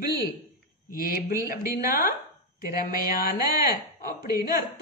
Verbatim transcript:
Able அப்படின்னா திறமையான அப்படின்னு அர்த்தம்.